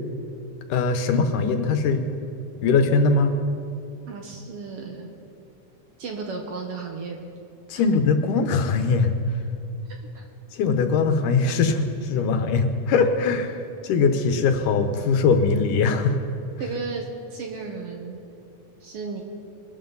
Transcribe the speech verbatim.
呃，什么行业？它是娱乐圈的吗？它是见不得光的行业。见不得光的行业，见不得光的行业是什是什么行业？这个提示好扑朔迷离呀、这个这个人是你